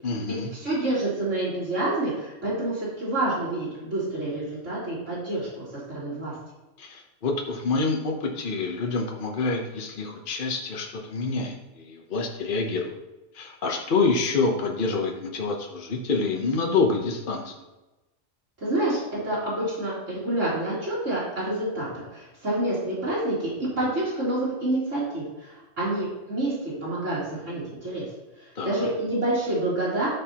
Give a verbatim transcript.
Ведь Мгм. все держится на энтузиазме, поэтому все-таки важно видеть быстрые результаты и поддержку со стороны власти. Вот в моем опыте людям помогает, если их участие что-то меняет, и власти реагируют. А что еще поддерживает мотивацию жителей на долгой дистанции? Ты знаешь, это обычно регулярные отчеты о, о результатах, совместные праздники и поддержка новых инициатив. Они вместе помогают сохранить интерес. Даже Так. небольшие благодарности